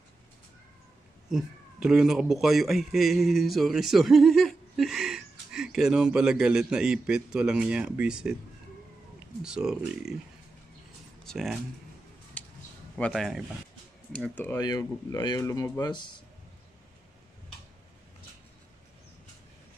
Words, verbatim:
Hmm, talaga nakabuka yung... Ay, hey, sorry, sorry. Kaya naman pala galit na ipit. Walang niya, visit. Sorry. So, yan. Kuha tayo ng iba. Ito, ayaw, ayaw lumabas.